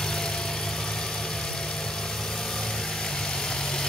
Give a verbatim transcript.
(no speech)